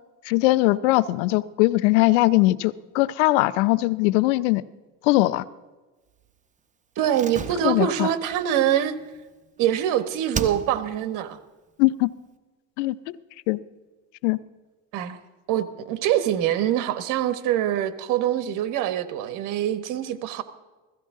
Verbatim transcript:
直接就是不知道怎么就鬼斧神差一下给你就割开了，然后就里头东西给你偷走了。对你不得不说，他们也是有技术有傍身的。是是，哎，我这几年好像是偷东西就越来越多，因为经济不好。